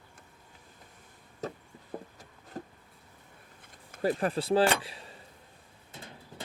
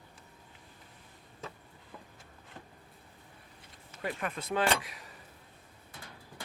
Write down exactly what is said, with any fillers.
Quick puff of smoke.